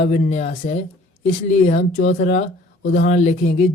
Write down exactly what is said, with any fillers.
विन्यास है, इसलिए हम चौथा उदाहरण लिखेंगे